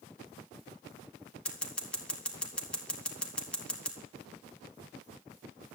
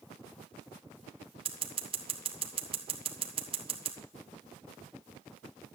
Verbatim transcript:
(no speech)